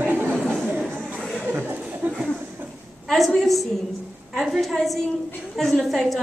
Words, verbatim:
As we have seen, advertising has an effect on